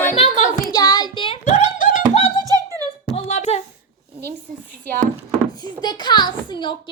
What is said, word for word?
Hemen bas geldi. Durun durun fazla çektiniz. Vallahi bize. Ne misiniz siz ya? Sizde kalsın yok.